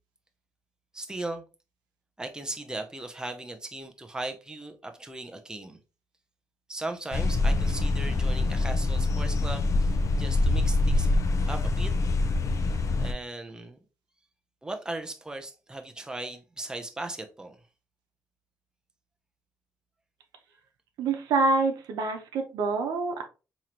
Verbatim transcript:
Still, I can see the appeal of having a team to hype you up during a game. Sometimes I consider joining a casual sports club just to mix things up a bit. And what other sports have you tried besides basketball? Besides basketball,